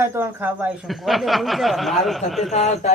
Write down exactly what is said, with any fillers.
તો ખાવા આવીશું મારું થતે